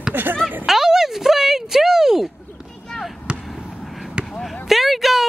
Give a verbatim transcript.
Owen's playing too! There he goes!